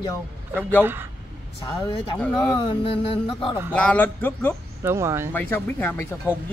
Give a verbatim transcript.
vô đông vô sợ ở trong nó, nó nó có đồng bộ la lên cướp cướp đúng rồi. Mày sao biết hả, mày sao khùng